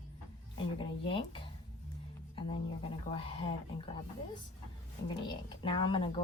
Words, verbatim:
and you're gonna yank, and then you're gonna go ahead and grab this, and you're gonna yank. Now I'm gonna go